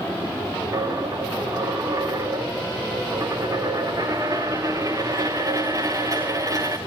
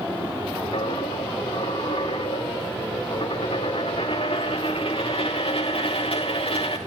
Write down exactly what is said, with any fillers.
(no speech)